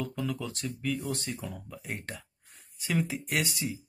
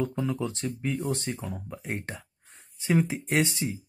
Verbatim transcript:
उत्पन्न करुछि बीओसी कोण बा एटा सेमिति एसी